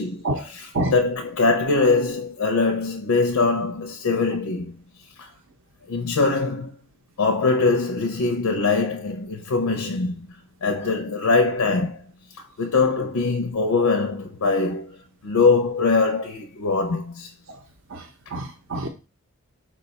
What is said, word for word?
that categorize alerts based on severity, ensuring operators receive the right in- information at the right time without being overwhelmed by low priority warnings.